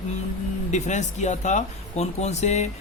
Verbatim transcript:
difference किया था, कौन कौन से